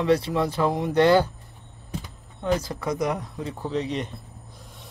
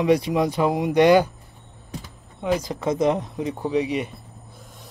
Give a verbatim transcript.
며칠만 참으면 돼. 아이 착하다 우리 코백이.